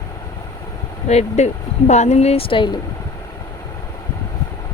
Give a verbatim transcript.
Red bandhani style.